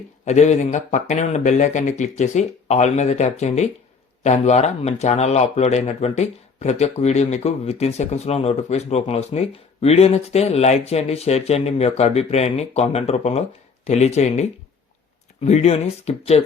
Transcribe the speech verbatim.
అదేవిధంగా పక్కనే ఉన్న బెల్ ఐకాన్ని క్లిక్ చేసి ఆల్ మీద ట్యాప్ చేయండి. దాని ద్వారా మన ఛానల్లో అప్లోడ్ అయినటువంటి ప్రతి ఒక్క వీడియో మీకు విత్ ఇన్ సెకండ్స్లో నోటిఫికేషన్ రూపంలో వస్తుంది. వీడియో నచ్చితే లైక్ చేయండి, షేర్ చేయండి, మీ యొక్క అభిప్రాయాన్ని కామెంట్ రూపంలో తెలియచేయండి. వీడియోని స్కిప్ చేయకుండా